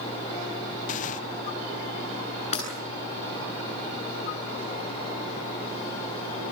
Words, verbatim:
(no speech)